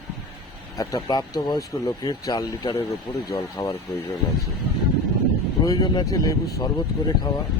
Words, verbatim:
একটা প্রাপ্তবয়স্ক লোকের চার লিটারের ওপরে জল খাওয়ার প্রয়োজন আছে। প্রয়োজন আছে লেবু শরবত করে খাওয়া,